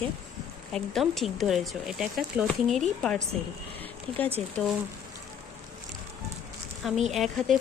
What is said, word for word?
একদম ঠিক ধরেছো, এটা একটা ক্লোথিংয়েরই পার্সেল। ঠিক আছে, তো আমি এক হাতে